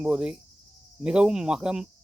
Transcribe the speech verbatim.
போது மிகவும் மகம்